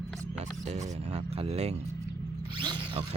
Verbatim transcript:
ลัดเซอร์นะครับคันเร่งโอเค